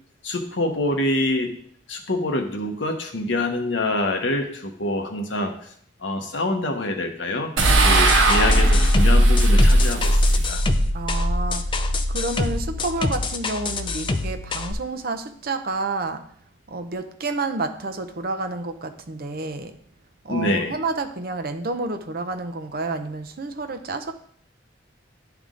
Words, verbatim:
슈퍼볼이 슈퍼볼을 누가 중계하느냐를 두고 항상 어, 싸운다고 해야 될까요? 그 계약에서 중요한 부분을 차지하고 있습니다. 아, 그러면 슈퍼볼 같은 경우는 미국의 방송사 숫자가 어, 몇 개만 맡아서 돌아가는 것 같은데 어, 네. 해마다 그냥 랜덤으로 돌아가는 건가요? 아니면 순서를 짜서